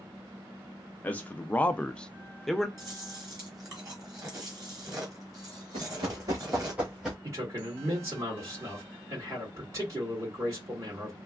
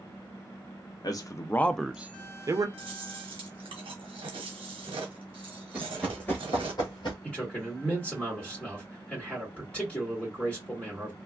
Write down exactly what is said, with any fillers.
As for the robbers, they were... He took an immense amount of snuff and had a particularly graceful manner of